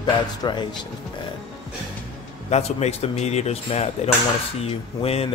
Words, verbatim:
bad striations, man. That's what makes the mediators mad. They don't want to see you win.